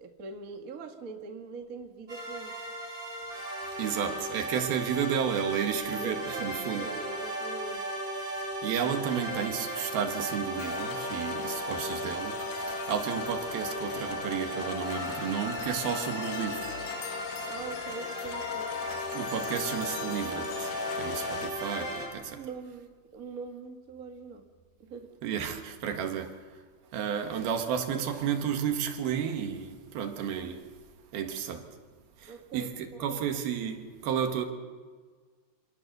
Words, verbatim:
Para mim, eu acho que nem tenho, nem tenho vida para isso. Exato, é que essa é a vida dela, é ler e escrever, no fundo. E ela também tem, se gostares assim de livros e, e se gostas dela, ela tem um podcast com outra rapariga que eu não lembro do nome, que é só sobre o livro. O podcast chama-se Livre-te, tem no Spotify, etcétera. Um nome muito original. Yeah, por acaso é. Uh, onde elas basicamente só comentam os livros que lêem e pronto, também é interessante. E qual foi assim, qual é o teu...